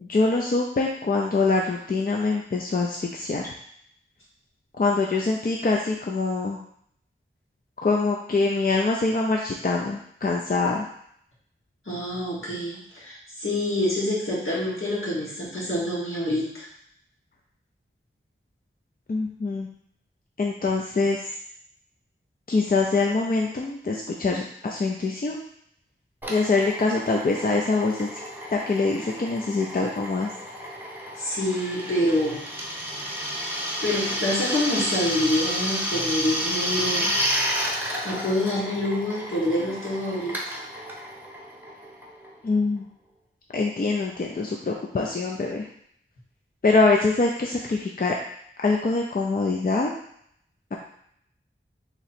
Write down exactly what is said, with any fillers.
Yo lo supe cuando la rutina me empezó a asfixiar, cuando yo sentí casi como, como que mi alma se iba marchitando, cansada. Ah, ok. Sí, eso es exactamente lo que me está pasando a mí ahorita. Ujú. Entonces, quizás sea el momento de escuchar a su intuición, de hacerle caso tal vez a esa vocecita que le dice que necesita algo más. Sí, pero, pero ¿qué pasa con mi estabilidad, con mi dinero? No puedo darme el lujo de perderlo todo ahorita. Mm, entiendo, entiendo su preocupación, bebé. Pero a veces hay que sacrificar algo de comodidad